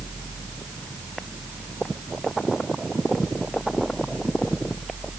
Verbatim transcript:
(no speech)